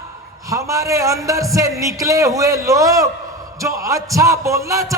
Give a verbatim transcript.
हमारे अंदर से निकले हुए लोग जो अच्छा बोलना